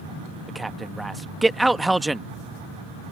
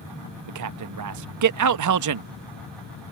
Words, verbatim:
The captain rasped. "Get out, Helgen!"